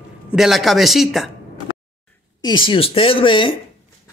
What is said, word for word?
de la cabecita. Y si usted ve